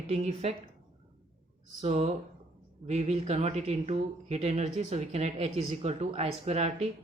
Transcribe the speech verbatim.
heating effect. So we will convert it into heat energy. So we can write H is equal to I square R T.